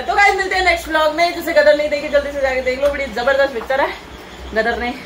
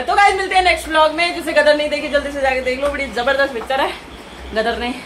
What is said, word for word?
तो गाइस मिलते हैं नेक्स्ट व्लॉग में। जिसे गदर नहीं देखी जल्दी से जाके देख लो, बड़ी जबरदस्त पिक्चर है गदर नहीं।